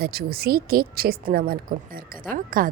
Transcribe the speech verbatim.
చూసి కేక్ చేస్తున్నాం అనుకుంటున్నారు కదా, కాదు.